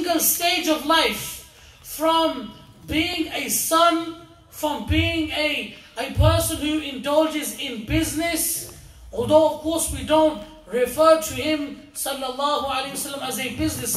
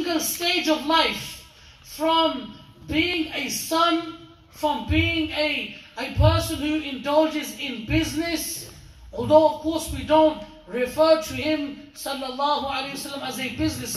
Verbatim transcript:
stage of life, from being a son, from being a, a person who indulges in business, although of course we don't refer to him sallallahu alaihi wasallam as a business